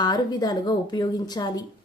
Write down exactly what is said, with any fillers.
ఆరు విధాలుగా ఉపయోగించాలి.